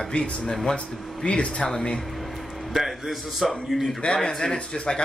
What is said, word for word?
beats, and then once the beat is telling me that this is something you need to then, write then to, it's just like